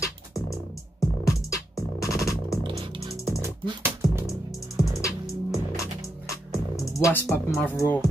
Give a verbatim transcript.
What's poppin', my bro?